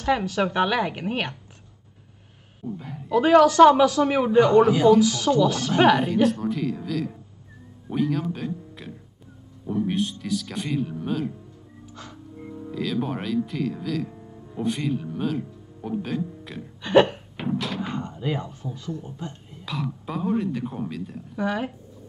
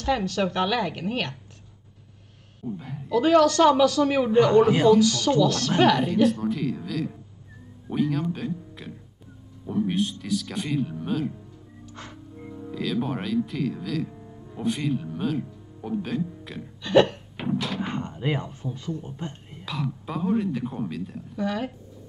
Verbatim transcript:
hemsökta lägenhet. Och det är samma som gjorde Alfons Såsberg. Det finns någon tv och inga böcker och mystiska filmer. Det är bara i tv och filmer och böcker. Ja, det är Alfons Såsberg. Pappa har inte kommit än. Nej.